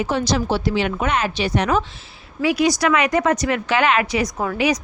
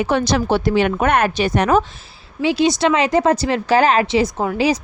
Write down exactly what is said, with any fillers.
కొంచెం కొత్తిమీరను కూడా యాడ్ చేశాను. మీకు ఇష్టమైతే పచ్చిమిరపకాయలు యాడ్ చేసుకోండి.